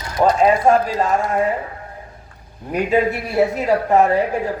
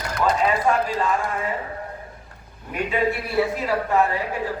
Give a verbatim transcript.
और ऐसा बिला रहा है, मीटर की भी ऐसी रफ्तार है कि जब